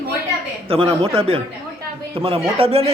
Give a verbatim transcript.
તમારા મોટા બેન તમારા મોટા બેન